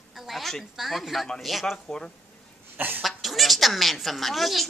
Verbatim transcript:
A laugh Actually, and fun, talking huh? about money, yeah. you got a quarter? But don't ask the man for money.